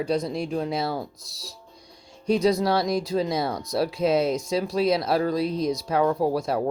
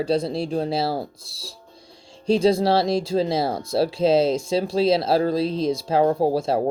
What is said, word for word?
doesn't need to announce. He does not need to announce. Okay, simply and utterly, he is powerful without words.